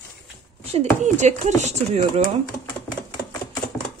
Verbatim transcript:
Şimdi iyice karıştırıyorum.